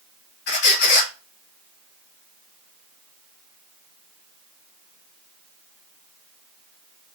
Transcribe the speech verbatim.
(no speech)